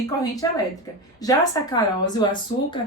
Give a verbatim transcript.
corrente elétrica. Já a sacarose, o açúcar,